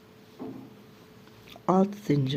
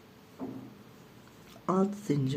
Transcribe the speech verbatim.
Altı zincir